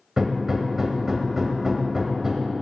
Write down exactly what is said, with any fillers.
(no speech)